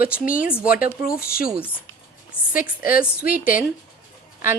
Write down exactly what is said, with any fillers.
which means waterproof shoes. Sixth is sweeten, and